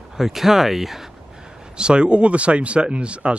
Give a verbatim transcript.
Okay, so all the same settings as